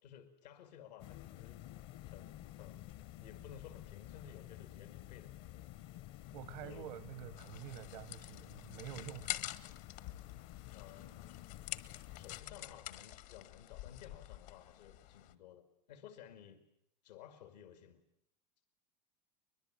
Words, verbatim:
就是加速器的话，它其实很很也不能说很平，甚至有些是直接零费的。我开过那个腾讯的加速器，没有用。呃，手机上的话可能比较难找，但电脑上的话还是挺多的。那说起来，你只玩手机游戏吗？